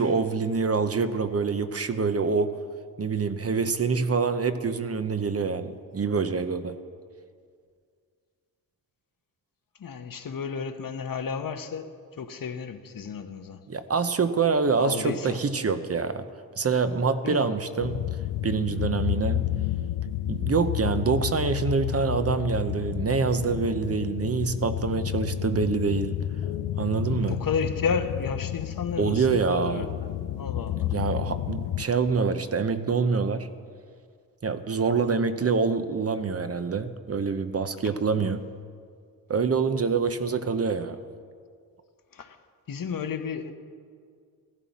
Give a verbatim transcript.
of linear algebra böyle yapışı böyle o ne bileyim heveslenişi falan hep gözümün önüne geliyor yani. İyi bir hocaydı o da. Yani işte böyle öğretmenler hala varsa çok sevinirim sizin adınıza. Ya az çok var abi az çok da Kaldıysa. hiç yok ya. Mesela mat bir Hmm. almıştım birinci dönem yine. Yok yani doksan yaşında bir tane adam geldi. Ne yazdığı belli değil. Neyi ispatlamaya çalıştığı belli değil. Anladın mı? O kadar ihtiyar yaşlı insanları Oluyor nasıl ya. oluyor? Allah Allah. Ya ha- şey olmuyorlar işte emekli olmuyorlar. Ya zorla da emekli olamıyor herhalde. Öyle bir baskı yapılamıyor. Öyle olunca da başımıza kalıyor ya. Bizim öyle bir